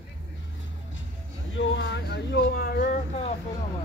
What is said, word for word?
You want, you want work now for them, man.